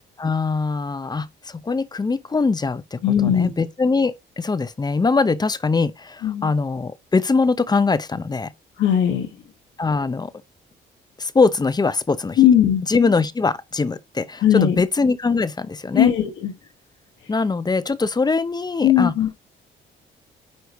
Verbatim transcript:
ああ、あ、そこに組み込んじゃうってうことね。ん。別にそうですね、今まで確かに、うん。あの、別物と考えてたのではい。あの、スポーツの日はスポーツの日、うん。ジムの日はジムって、ちょっとはい。別に考えてたんですよえね。え。なので、ちょっとそれに、あうんうん。